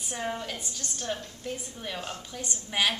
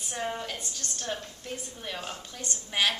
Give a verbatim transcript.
So it's just a basically a, a place of magic.